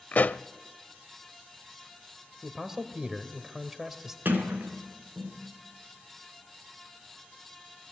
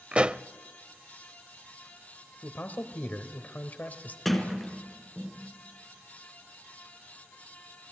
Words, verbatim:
The Apostle Peter, in contrast to